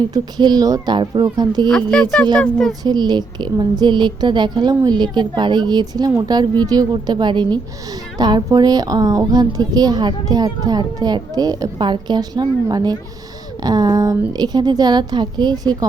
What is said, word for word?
একটু খেললো, তারপর ওখান থেকে গিয়েছিলাম হচ্ছে লেকে, মানে যে লেকটা দেখালাম ওই লেকের পাড়ে গিয়েছিলাম, ওটা আর ভিডিও করতে পারিনি। তারপরে ওখান থেকে হাঁটতে হাঁটতে হাঁটতে হাঁটতে পার্কে আসলাম। মানে এখানে যারা থাকে সেই